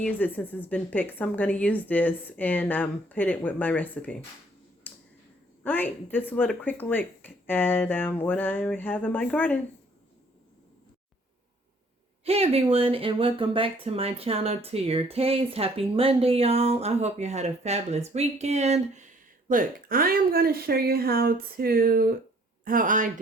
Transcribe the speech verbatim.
use it since it's been picked, so I'm going to use this and um, put it with my recipe. Alright, just a little quick look at um, what I have in my garden. Hey everyone, and welcome back to my channel, To Your Taste. Happy Monday, y'all. I hope you had a fabulous weekend. Look, I am going to show you how to, how I do